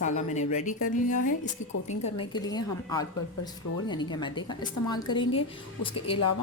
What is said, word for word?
मसाला मैंने रेडी कर लिया है। इसकी कोटिंग करने के लिए हम ऑल पर्पस फ्लोर यानी कि मैदे का इस्तेमाल करेंगे। उसके अलावा